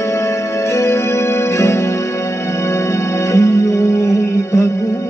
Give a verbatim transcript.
(no speech)